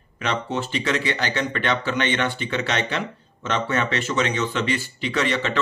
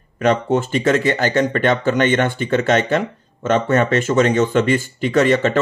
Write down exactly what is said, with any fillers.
फिर आपको स्टिकर के आइकन पे टैप करना है, ये रहा स्टिकर का आइकन, और आपको यहाँ पे शो करेंगे वो सभी स्टिकर या कटआउट